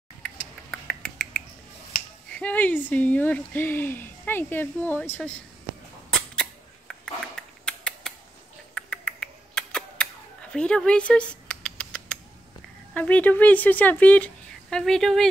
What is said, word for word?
Ay, señor. Ay, qué hermosos. A ver, besos. A ver, besos, a ver. A ver, besos.